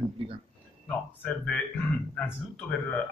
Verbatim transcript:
pubblica? No, serve innanzitutto per